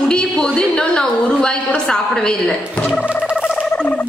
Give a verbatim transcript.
முடிய போது இன்னும் நான் ஒரு வாய் கூட சாப்பிடவே இல்லை.